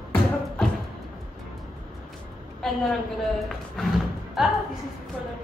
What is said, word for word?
And then I'm gonna, ah, this is before the